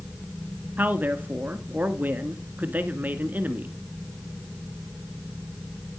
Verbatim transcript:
How, therefore, or when, could they have made an enemy?